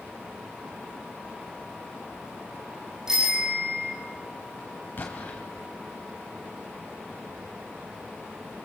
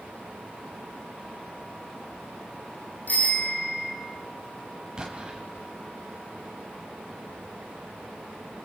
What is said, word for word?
(no speech)